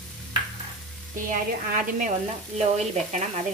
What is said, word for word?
തീ ആദ്യമേ ഒന്ന് ലോയിൽ വെക്കണം. അത്